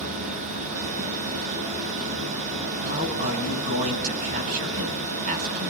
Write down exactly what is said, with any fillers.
How are you going to capture him? Asked him.